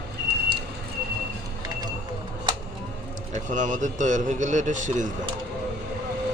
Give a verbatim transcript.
এখন আমাদের তৈরি হয়ে গেলে এটা সিরিজ দেয়।